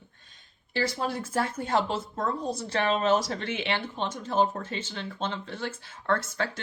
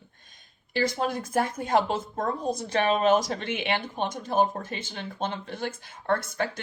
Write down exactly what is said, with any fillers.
It responded exactly how both wormholes in general relativity and quantum teleportation in quantum physics are expected